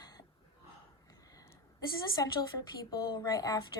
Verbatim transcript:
This is essential for people right after